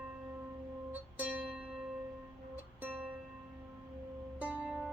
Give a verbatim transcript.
(no speech)